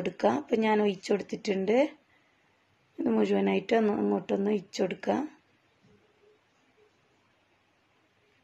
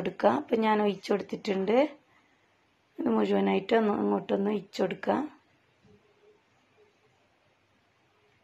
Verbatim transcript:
കൊടുക്കാം. അപ്പം ഞാൻ ഒഴിച്ചു കൊടുത്തിട്ടുണ്ട്. ഇത് മുഴുവനായിട്ട് ഒന്ന് അങ്ങോട്ടൊന്ന് ഒഴിച്ചു കൊടുക്കാം.